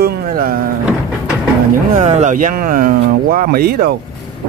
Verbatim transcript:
hay là những lời văn qua Mỹ đâu